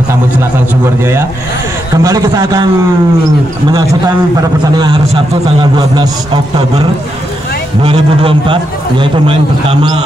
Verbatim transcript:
Tambun Selatan Sumber Jaya. Kembali kita akan menyaksikan pada pertandingan hari Sabtu tanggal dua belas Oktober dua ribu dua puluh empat, yaitu main pertama